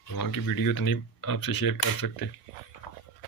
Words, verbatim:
वहाँ की वीडियो तो नहीं आपसे शेयर कर सकते।